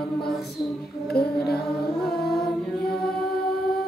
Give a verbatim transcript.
masuk ke dalamnya.